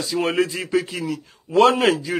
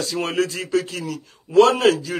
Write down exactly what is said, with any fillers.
sí wọn létí pé kí ni wọ́n Nàìjíríà